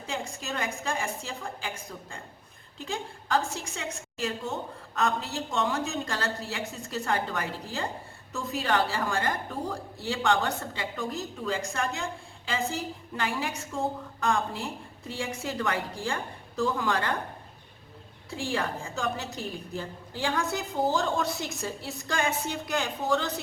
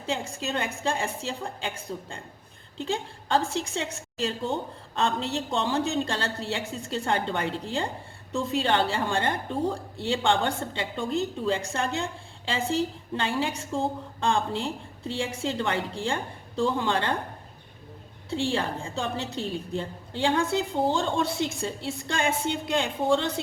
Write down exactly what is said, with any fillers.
तो x square और x का एच सी एफ एक्स होता है, ठीक है। अब सिक्स एक्स स्क्वायर को आपने ये कॉमन जो निकाला थ्री एक्स इसके साथ डिवाइड किया तो फिर आ गया हमारा टू, ये पावर सब्ट्रैक्ट होगी टू एक्स आ गया। ऐसे ही नाइन एक्स को आपने थ्री एक्स से डिवाइड किया तो हमारा थ्री आ गया, तो आपने थ्री लिख दिया। यहाँ से फोर और सिक्स इसका एच सी एफ क्या है, फोर और सिक्स